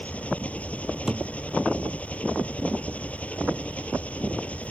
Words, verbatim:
(no speech)